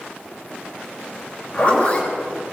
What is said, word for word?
(no speech)